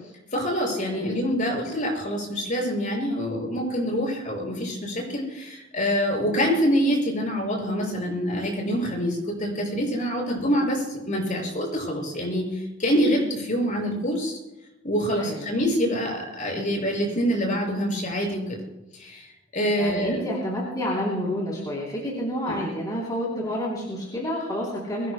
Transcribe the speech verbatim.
فخلاص يعني اليوم ده قُلت لأ خلاص مش لازم يعني ممكن نروح ما فيش مشاكل، آآ وكان في نيّتي إن أنا أعوّضها مثلًا هي كان يوم خميس، كنت كانت في نيّتي إن أنا أعوّضها الجمعة بس ما نفعش، فقُلت خلاص يعني كإني غِبت في يوم عن الكورس وخلاص صحيح. الخميس يبقى اللي يبقى الاتنين اللي بعده هامشي عادي وكده. يعني أنتِ آآ اعتمدتِ على المرونة شوية، فكرة إن هو عادي أنا فوّتّ مرّة مش مشكلة، خلاص هاكمّل